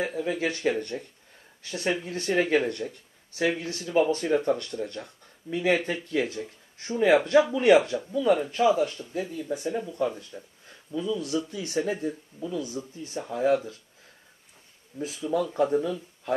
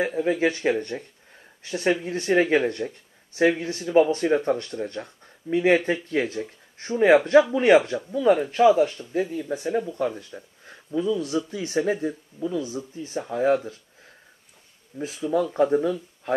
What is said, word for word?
eve geç gelecek. İşte sevgilisiyle gelecek. Sevgilisini babasıyla tanıştıracak. Mini etek giyecek. Şunu yapacak, bunu yapacak. Bunların çağdaşlık dediği mesele bu kardeşler. Bunun zıttı ise nedir? Bunun zıttı ise hayadır. Müslüman kadının